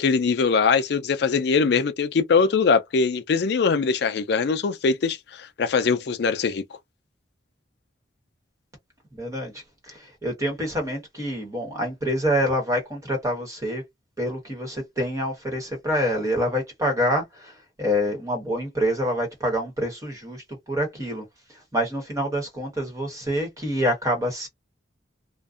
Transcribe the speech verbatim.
aquele nível lá, e se eu quiser fazer dinheiro mesmo, eu tenho que ir para outro lugar, porque empresa nenhuma vai me deixar rico, elas não são feitas para fazer o funcionário ser rico. Verdade. Eu tenho um pensamento que, bom, a empresa ela vai contratar você pelo que você tem a oferecer para ela, e ela vai te pagar, é, uma boa empresa, ela vai te pagar um preço justo por aquilo, mas no final das contas, você que acaba